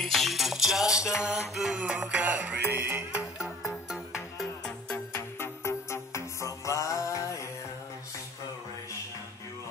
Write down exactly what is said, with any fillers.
It's just a book I read from my